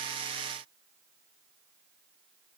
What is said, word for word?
(no speech)